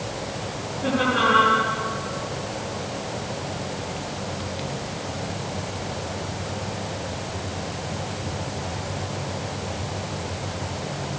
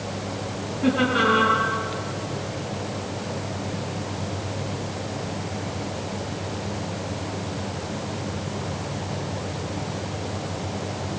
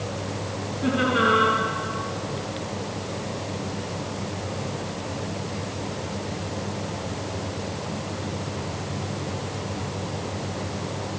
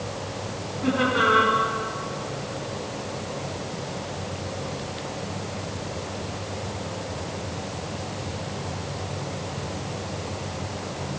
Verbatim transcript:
(no speech)